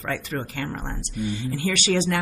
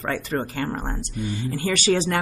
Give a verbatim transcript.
right through a camera lens. Mm-hmm. And here she is now